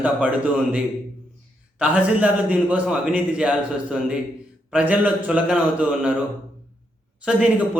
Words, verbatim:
పడుతూ ఉంది. తహసీల్దార్లు దీనికోసం అవినీతి చేయాల్సి వస్తుంది. ప్రజల్లో చులకన అవుతూ ఉన్నారు. సో దీనికి